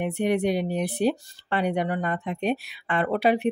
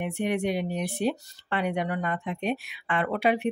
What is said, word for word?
ঝেড়ে ঝেড়ে নিয়েছি পানি যেন না থাকে। আর ওটার ভিতরে